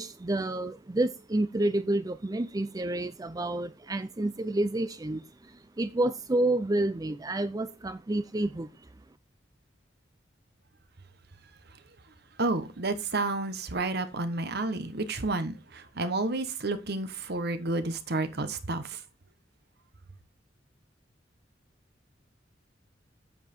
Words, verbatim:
the this incredible documentary series about ancient civilizations. It was so well made. I was completely hooked. Oh, that sounds right up on my alley. Which one? I'm always looking for good historical stuff.